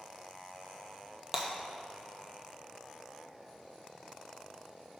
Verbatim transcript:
(no speech)